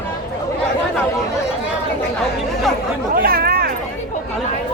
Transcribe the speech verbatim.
好啦。